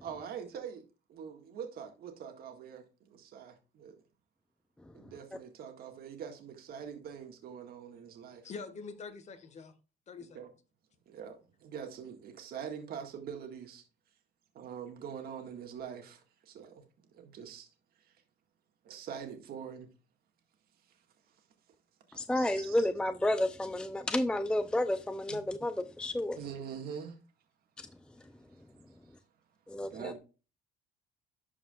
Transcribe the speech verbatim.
Oh, I ain't tell you. Well, we'll talk. We'll talk off air. Sorry, but we'll definitely talk off air. You got some exciting things going on in his life. Yo, give me thirty seconds, y'all. Thirty okay. seconds. Yeah, got some exciting possibilities um, going on in his life. So I'm just excited for him. Sai is really my brother from another. He my little brother from another mother for sure. Mm-hmm. Love him.